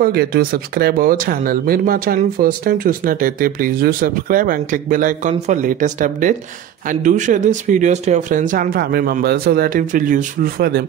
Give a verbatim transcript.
Forget to subscribe our channel. మీరు మా channel first time చూసినట్టయితే please do subscribe and click bell icon for latest updates, and do share this videos to your friends and family members so that it will be useful for them.